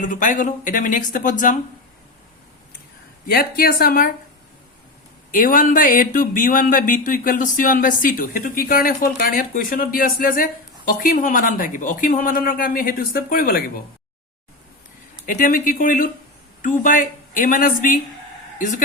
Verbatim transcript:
বিন্দুটো পাই গলো এটা আমি নেক্সট স্টেপত যাম ইয়াত কি আছে আমাৰ A one by A two, B one by B two equal to C one by C two. হেতু কি কাৰণে হল কাৰণ ইয়াত কোৱেশ্চনত দিয়া আছিল যে অসীম সমাধান থাকিব অসীম সমাধানৰ কাৰণে আমি হেতু স্টেপ কৰিব লাগিব এতিয়া আমি কি কৰিলো two by A minus B is